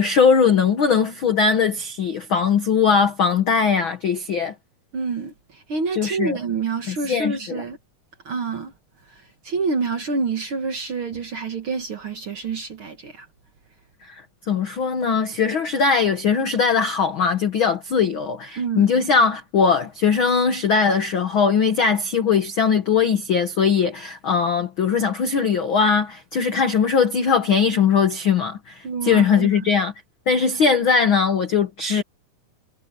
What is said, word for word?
收入能不能负担得起房租啊、房贷呀、这些，嗯，诶，那听你就是的描很述是现实了。不是，嗯，听你的描述，你是不是就是还是更喜欢学生时代这样？怎么说呢？学生时代有学生时代的好嘛，就比较自由。你嗯就像我学生时代的时候，因为假期会相对多一些，所以，嗯、比如说想出去旅游啊，就是看什么时候机票便宜，什么时候去嘛，基本上就是这样。但是现在呢，我就只